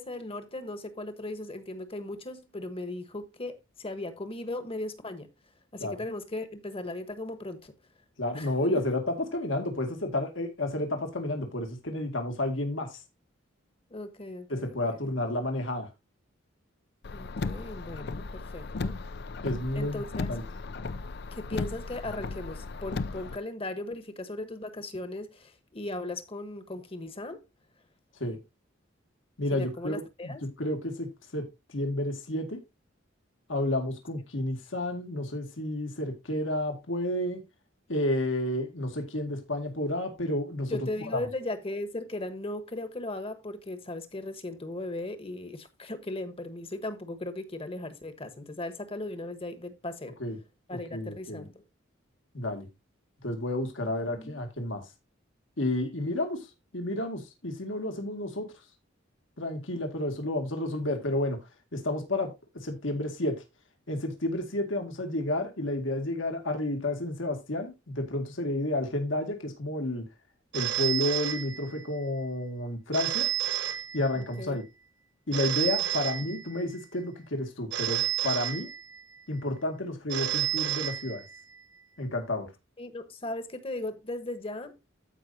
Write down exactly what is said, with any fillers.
del norte, no sé cuál otro dices, entiendo que hay muchos, pero me dijo que se había comido medio España. Así que Claro, tenemos que empezar la dieta como pronto. claro, no voy a hacer etapas caminando, puedes hacer, eh, hacer etapas caminando, por eso es que necesitamos a alguien más Ok, ok, que se pueda ok. turnar la manejada. Ok, bueno, perfecto. Es muy Entonces, importante. ¿qué piensas que arranquemos? Pon, pon calendario, verifica sobre tus vacaciones y hablas con, con Kini-san. Sí, mira, Serían yo como las creo, yo tareas. creo que se- septiembre siete hablamos con Kini-san, no sé si Cerquera puede, eh, no sé quién de España podrá, pero Yo nosotros te digo desde podamos. ya que Cerquera no creo que lo haga porque sabes que recién tuvo bebé y no creo que le den permiso y tampoco creo que quiera alejarse de casa. Entonces a él sácalo de una vez de ahí del paseo Ok, para ok, ir ok, aterrizando. dale. Entonces voy a buscar a ver a, qui- a quién más. Y, y miramos, y miramos, y si no lo hacemos nosotros. Tranquila, pero eso lo vamos a resolver. Pero bueno, estamos para septiembre siete. En septiembre siete vamos a llegar y la idea es llegar arribita de San Sebastián. De pronto sería ideal Hendaya, que es como el, el pueblo limítrofe con Francia, y arrancamos Ok. ahí. Y la idea para mí, tú me dices qué es lo que quieres tú, pero para mí, importante los Free Walking Tours de las ciudades. Encantador. Y no, ¿sabes qué te digo? Desde ya.